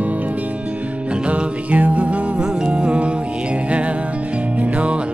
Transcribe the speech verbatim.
I love you.